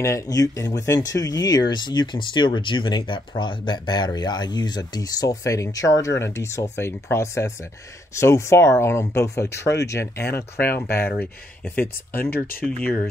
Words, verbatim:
And, you, and within two years, you can still rejuvenate that pro, that battery. I use a desulfating charger and a desulfating process. And so far, on both a Trojan and a Crown battery, if it's under two years,